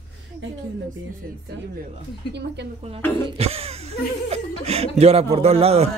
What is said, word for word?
Es que uno es bien sensible, va. Y más que ando con la rodilla. Llora por dos lados.